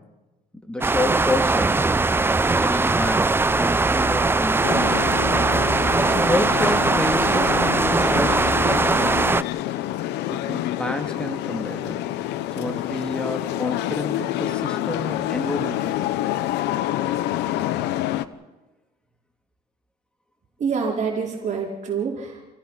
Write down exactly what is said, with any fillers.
the characters. Banks can from there. So what we are considering the system enrollment. Yeah, that is quite true.